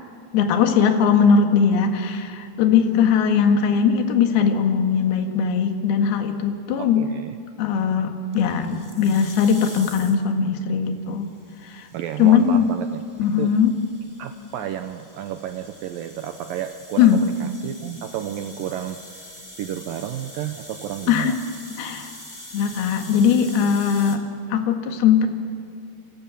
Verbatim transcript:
nggak tahu sih ya kalau menurut dia, lebih ke hal yang kayaknya itu bisa diomongin baik-baik dan hal itu tuh okay. uh, ya biasa di pertengkaran suami istri gitu. Oke, okay, mohon maaf banget nih. Uh-huh. Itu apa yang anggapannya sepele itu? Apa kayak kurang hmm. komunikasi atau mungkin kurang tidur bareng kah atau kurang gimana? Enggak Kak, jadi uh, aku tuh sempet